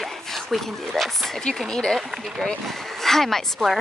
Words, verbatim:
We can do this. If you can eat it, it'd be great. I might splurge.